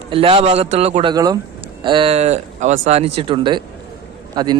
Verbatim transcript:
എല്ലാ ഭാഗത്തുള്ള കുടകളും അവസാനിച്ചിട്ടുണ്ട്. അതിന്